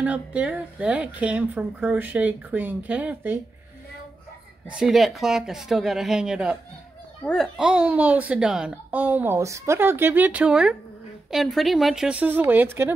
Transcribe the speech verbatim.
Up there, that came from Crochet Queen Kathy. See that clock? I still got to hang it up. We're almost done, almost. But I'll give you a tour, and pretty much this is the way it's going to be.